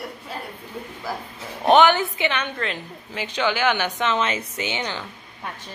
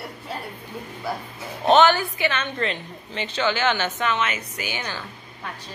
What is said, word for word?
All is skin and grin. Make sure you understand what he's saying. Uh.